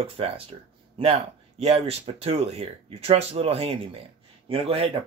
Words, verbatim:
faster. Now, you have your spatula here, your trusty little handyman. You're going to go ahead and